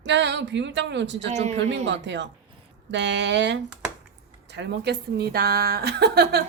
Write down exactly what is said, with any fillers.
네, 비빔장면 진짜 네. 좀 별미인 것 같아요. 네, 잘 먹겠습니다.